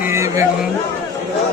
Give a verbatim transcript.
বেগুন